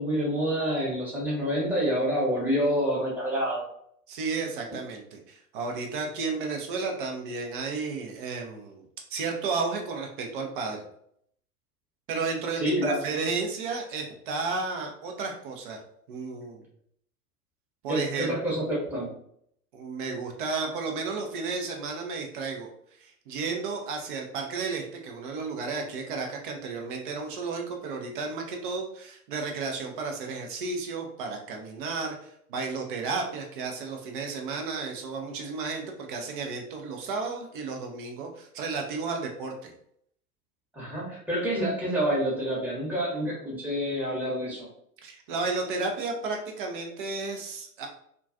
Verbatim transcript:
muy de moda en los años noventa y ahora volvió recargado. Sí, exactamente. Ahorita aquí en Venezuela también hay em, cierto auge con respecto al pádel. Pero dentro de mi Sí, va- preferencia está otras cosas. Mm, Por ¿qué, qué otras cosas ejemplo, te gustan? me gusta, por lo menos los fines de semana me distraigo yendo hacia el Parque del Este, que es uno de los lugares de aquí de Caracas que anteriormente era un zoológico, pero ahorita es más que todo de recreación para hacer ejercicio, para caminar, bailoterapias que hacen los fines de semana. Eso va muchísima gente porque hacen eventos los sábados y los domingos relativos al deporte. Ajá. ¿Pero qué es la, qué es la bailoterapia? Nunca, nunca escuché hablar de eso. La bailoterapia prácticamente es,